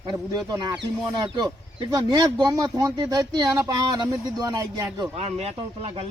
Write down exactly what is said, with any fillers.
અને ઉદય તો નાથી મોને હતો એટલે નેક ગોમમાં થોંતી થઈ હતી અને પા રમીતી દોન આવી ગયા હતો. મેં તો પેલા